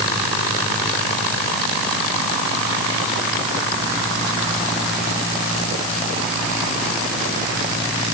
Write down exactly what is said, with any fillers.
(no speech)